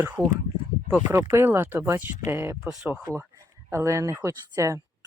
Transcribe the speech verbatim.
Вверху покропила, то, бачите, посохло. Але не хочеться